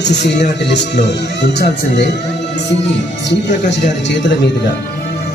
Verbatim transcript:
seniority list లో ఉంచాల్సిందే C Sri Prakash గారి చేతుల మీదుగా